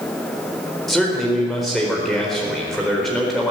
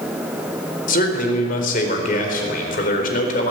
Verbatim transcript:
Certainly we must save our gasoline, for there is no telling